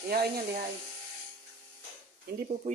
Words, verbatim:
Lihain niya, lihain. Hindi po po